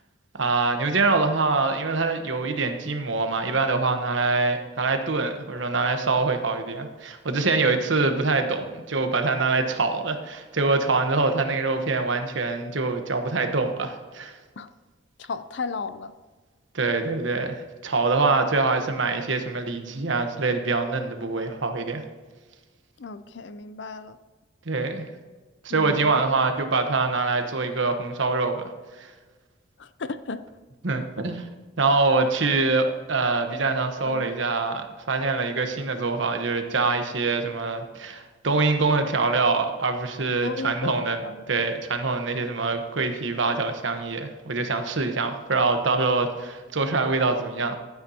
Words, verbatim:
啊，牛肩肉的话，因为它有一点筋膜嘛，一般的话拿来拿来炖，或者说拿来烧会好一点。我之前有一次不太懂，就把它拿来炒了，结果炒完之后，它那个肉片完全就嚼不太动了。炒太老了。对对对，炒的话最好还是买一些什么里脊啊之类的比较嫩的部位好一点。OK，明白了。对，所以我今晚的话就把它拿来做一个红烧肉吧。嗯，然后我去呃 B 站上搜了一下，发现了一个新的做法，就是加一些什么冬阴功的调料，而不是冬阴传统功。的，对，传统的那些什么桂皮、八角、香叶，我就想试一下，不知道到时候做出来味道怎么样。